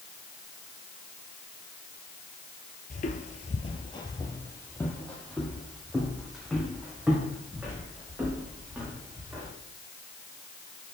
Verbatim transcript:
(no speech)